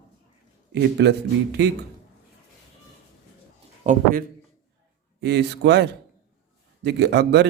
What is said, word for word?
ए plus B, ठीक। और फिर ए स्क्वायर, देखिए अगर